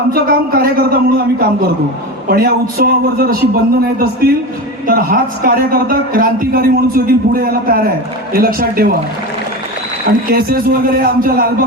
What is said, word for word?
आमचं काम कार्यकर्ता म्हणून आम्ही काम करतो, पण या उत्सवावर जर अशी बंधनं येत असतील तर हाच कार्यकर्ता क्रांतिकारी म्हणून देखील पुढे यायला तयार आहे, हे लक्षात ठेवा. आणि केसेस वगैरे आमच्या लालबाग